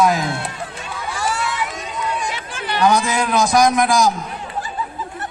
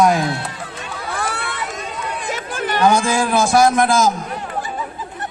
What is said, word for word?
আমাদের রসায়ন ম্যাডাম